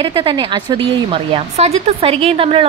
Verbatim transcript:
നേരത്തെ തന്നെ അശ്വതിയെയും അറിയാം. സജിത്ത് സരികയും തമ്മിലുള്ള